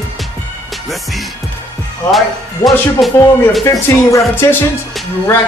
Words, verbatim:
Let's eat. All right, once you perform your fifteen repetitions, you rack